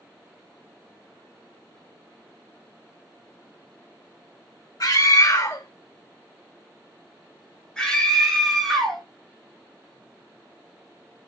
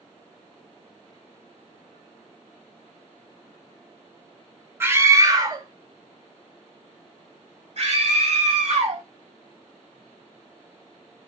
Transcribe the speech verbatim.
(no speech)